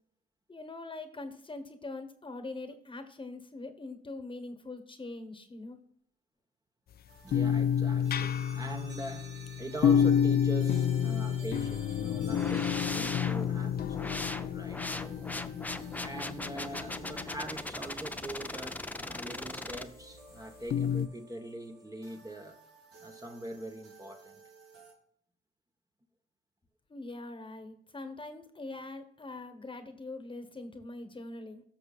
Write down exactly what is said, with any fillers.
You know, like consistency turns ordinary actions wi- into meaningful change, you know. Yeah, exactly. And uh, it also teaches uh, patience. You know, nothing meaningful happens overnight, right? And uh, you know, habits also show that uh, little steps uh, taken repeatedly lead uh, uh, somewhere very important. Yeah, right. Sometimes I add a gratitude list into my journaling.